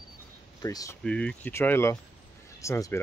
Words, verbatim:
Pretty spooky trailer. Sounds a bit